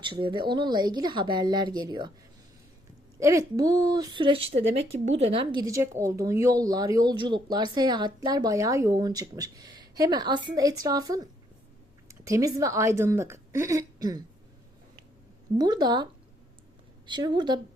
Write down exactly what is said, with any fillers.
açılıyor ve onunla ilgili haberler geliyor. Evet, bu süreçte demek ki bu dönem gidecek olduğun yollar, yolculuklar, seyahatler bayağı yoğun çıkmış. Hemen aslında etrafın temiz ve aydınlık. Burada, şimdi burada